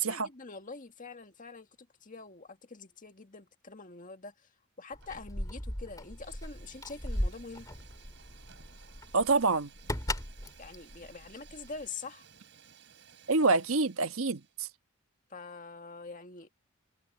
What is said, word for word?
كتير نصيحة. جدا والله، فعلا فعلا كتب كتيره وارتكلز كتيره جدا بتتكلم عن الموضوع ده، وحتى اهميته كده. انت اصلا مش انت شايفه ان الموضوع مهم؟ اه طبعا. يعني بي- بيعلمك كذا درس، صح؟ ايوه اكيد اكيد. ف يعني